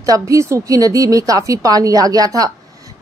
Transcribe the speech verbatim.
तब भी सूखी नदी में काफी पानी आ गया था।